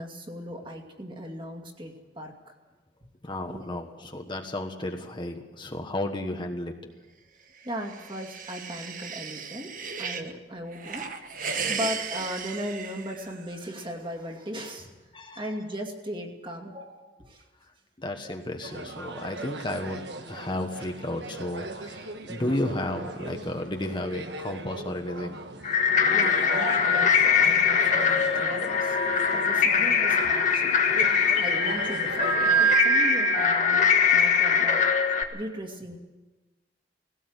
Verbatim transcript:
A solo hike in a long state park. Oh no, so that sounds terrifying. So, how do you handle it? Yeah, at first I panicked a little, I, I won't lie. But uh, then I remembered some basic survival tips and just stayed calm. That's impressive. So, I think I would have freaked out. So, do you have like, uh, did you have a compass or anything? Yeah, yes, I had some glasses, but the signal was patchy. I eventually found a familiar area marked by retracing.